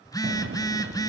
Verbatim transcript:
(no speech)